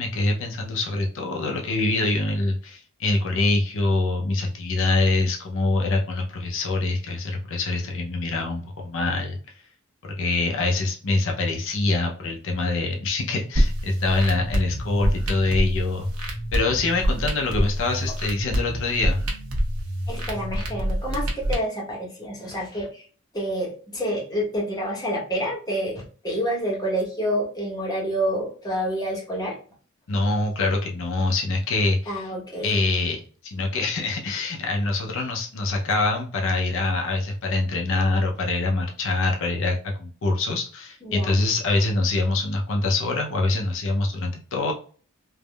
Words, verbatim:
Me quedé pensando sobre todo lo que he vivido yo en el, en el colegio, mis actividades, cómo era con los profesores, que a veces los profesores también me miraban un poco mal, porque a veces me desaparecía por el tema de que estaba en la, en la escolta y todo ello. Pero sígueme contando lo que me estabas este, diciendo el otro día. Espérame, espérame, ¿cómo es que te desaparecías? O sea, que te, se- te tirabas a la pera, te, te ibas del colegio en horario todavía escolar. No, claro que no, sino es que, Ah, ok. eh, sino que a nosotros nos, nos sacaban para ir a, a veces para entrenar o para ir a marchar, para ir a, a concursos, y Ya. entonces a veces nos íbamos unas cuantas horas o a veces nos íbamos durante todo.